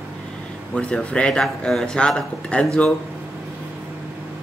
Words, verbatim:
Wordt vrijdag, uh, zaterdag komt Enzo.